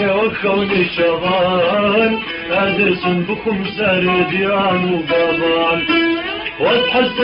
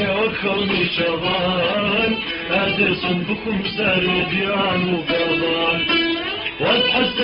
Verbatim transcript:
خوني شغال هذا صنبكم سرديان وقضان